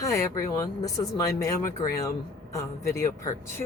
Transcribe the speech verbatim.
Hi everyone, this is my mammogram uh, video part two.